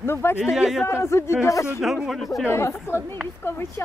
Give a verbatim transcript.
Ну, бачите, і, і зараз у дітей. Складний військовий час.